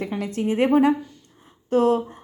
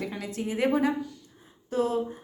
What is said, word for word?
এখানে চিনি দেবো না। তো